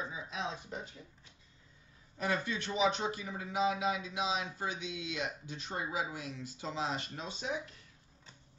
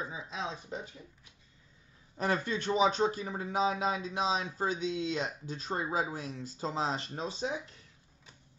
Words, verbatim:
partner Alex Ovechkin. And a future watch rookie number to nine ninety-nine for the Detroit Red Wings, Tomas Nosek.